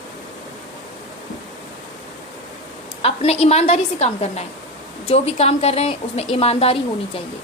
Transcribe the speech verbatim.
अपने ईमानदारी से काम करना है। जो भी काम कर रहे हैं उसमें ईमानदारी होनी चाहिए।